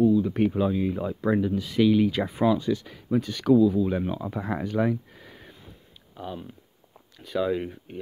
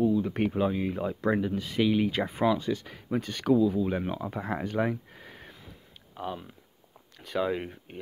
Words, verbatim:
all the people I knew, like Brendan Seeley, Jeff Francis, went to school with all them lot up at Hatters Lane. Um, so, yeah.